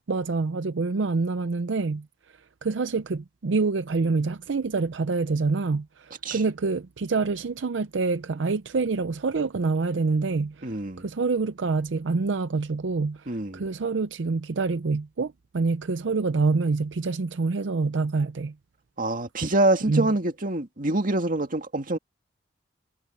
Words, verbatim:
맞아. 아직 얼마 안 남았는데, 그 사실 그 미국에 가려면 이제 학생 비자를 받아야 되잖아. 근데 그치. 그 비자를 신청할 때 그 아이 투엔이라고 서류가 나와야 되는데, 그 음, 서류가 아직 안 나와가지고, 음. 그 서류 지금 기다리고 있고, 만약에 그 서류가 나오면 이제 비자 신청을 해서 나가야 돼. 아, 비자 음. 신청하는 게 좀 미국이라서 그런가 좀 엄청